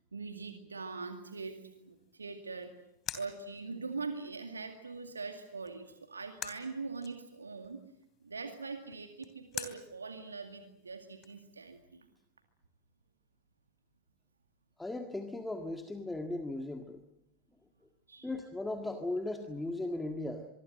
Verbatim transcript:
music, dance, thea- theater, poetry. You don't have to search for it. So I find you on its own. That's why creative people fall in love with just it instantly. I am thinking of visiting the Indian Museum too. It's one of the oldest museum in India.